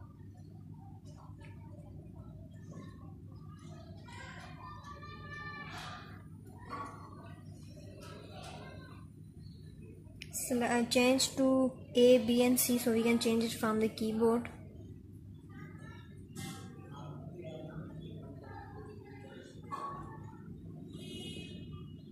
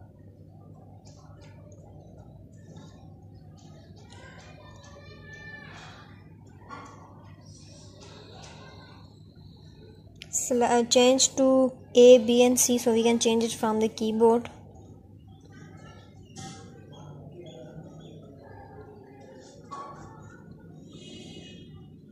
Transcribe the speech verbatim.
Uh, change to A, B and C, so we can change it from the keyboard.